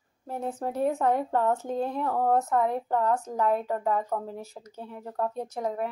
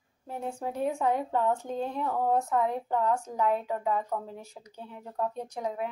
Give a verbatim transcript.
मैंने इसमें ढेर सारे फ्लावर्स लिए हैं और सारे फ्लावर्स लाइट और डार्क कॉम्बिनेशन के हैं जो काफ़ी अच्छे लग रहे हैं।